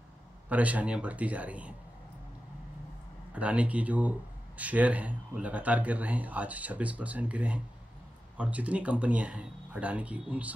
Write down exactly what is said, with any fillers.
परेशानियां बढ़ती जा रही हैं। अडानी की जो शेयर हैं वो लगातार गिर रहे हैं, आज छब्बीस परसेंट गिरे हैं। और जितनी कंपनियां हैं अडानी की उन